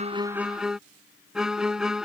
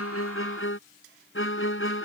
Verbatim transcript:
(no speech)